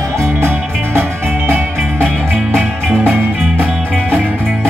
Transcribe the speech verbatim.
(no speech)